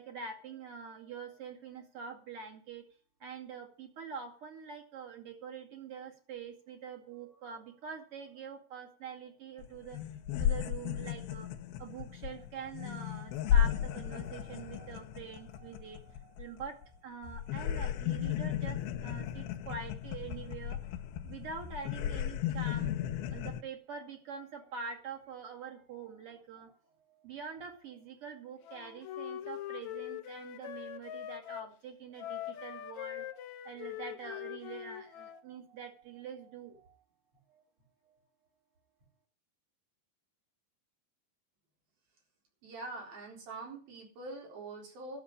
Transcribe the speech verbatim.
wrapping uh, yourself in a soft blanket. And uh, people often like uh, decorating their space with a book uh, because they give personality to the to the room. Like uh, a bookshelf can uh, spark the conversation with a friends visit, but uh, an uh, e-reader just uh, sits quietly anywhere without adding any charm. The paper becomes a part of uh, our home, like uh, beyond a physical book carries sense of presence and the memory that object in a digital world, and that uh, relay, uh, means that relays do. Yeah, and some people also